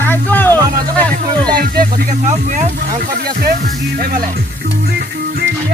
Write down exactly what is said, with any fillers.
মাজতে আহিছে, গতিকে চাওক, অংক দি আছে সেইফালে।